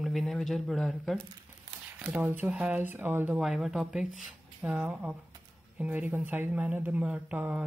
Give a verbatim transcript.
within Vijay Budharkar. It also has all the Viva topics uh, of in very concise manner. The uh,